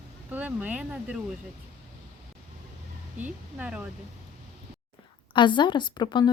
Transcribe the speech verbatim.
племена дружать і народи. А зараз пропоную